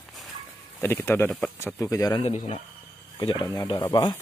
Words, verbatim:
Tadi kita udah dapat satu kejaran, jadi sana kejarannya ada apa?